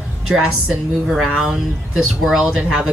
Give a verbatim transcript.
dress and move around this world and have a